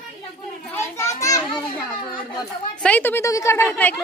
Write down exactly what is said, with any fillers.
सई तुम्ही दोघी करणार नाही.